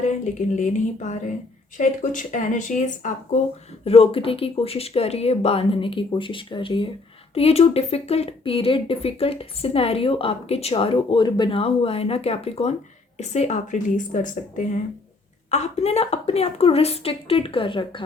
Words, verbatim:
रहे हैं लेकिन ले नहीं पा रहे हैं। शायद कुछ एनर्जीज़ आपको रोकने की कोशिश कर रही है, बांधने की कोशिश कर रही है। तो ये जो डिफ़िकल्ट पीरियड, डिफ़िकल्ट सिनेरियो आपके चारों ओर बना हुआ है ना कैप्रिकॉर्न, इसे आप रिलीज़ कर सकते हैं। आपने ना अपने आप को रिस्ट्रिक्टेड कर रखा